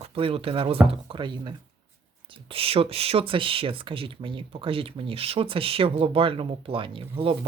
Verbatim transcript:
вплинути на розвиток України? Що, що це ще, скажіть мені, покажіть мені, що це ще в глобальному плані? В глобальному